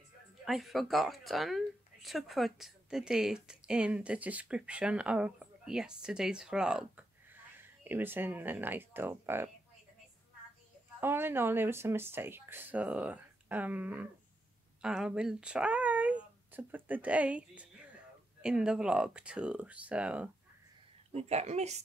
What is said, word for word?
I've forgotten to put the date in the description of yesterday's vlog. It was in the night though, but all in all it was a mistake, so um, I will try to put the date in the vlog too. So we got Miss